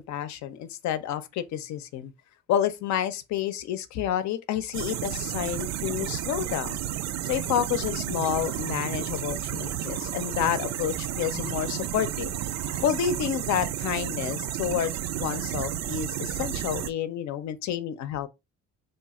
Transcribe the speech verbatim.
passion instead of criticism. Well, if my space is chaotic, I see it as a sign to slow down. So I focus on small, manageable changes, and that approach feels more supportive. Well, do you think that kindness toward oneself is essential in, you know, maintaining a health?